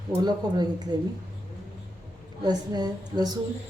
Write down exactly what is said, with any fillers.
ओलं खोबरं घेतलं मी, लसण लसूण